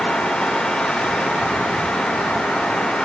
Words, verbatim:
(no speech)